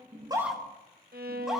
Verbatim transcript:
(no speech)